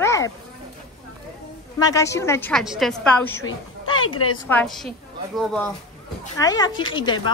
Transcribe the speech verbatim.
Rep. მაგაში უნდა ჩაჯდეს ბავშვი და ეგრე სხვაში. მადლობა. აი აქ იყიდება.